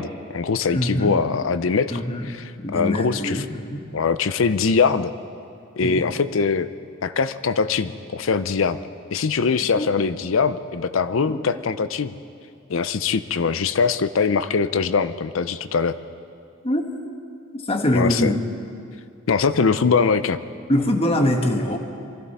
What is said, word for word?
En gros, ça équivaut Mhm. à, à des mètres. Des En gros, si tu, f- mètres. voilà, tu fais dix yards et en fait, tu as quatre tentatives pour faire dix yards. Et si tu réussis à faire les dix yards, et ben, tu as re quatre tentatives et ainsi de suite, tu vois, jusqu'à ce que tu ailles marquer le touchdown, comme tu as dit tout à l'heure. Mhm. Ça, c'est le Ouais, c'est... rugby. Non, ça, c'est le football américain. Le football américain.